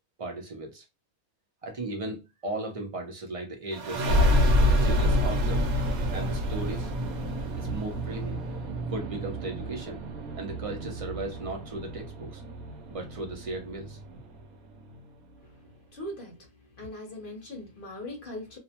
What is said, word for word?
participants. I think even all of them participate, like the elders, children observe, and the stories is more breathing. Food becomes the education, and the culture survives not through the textbooks, but through the shared meals. True that. And as I mentioned, Maori culture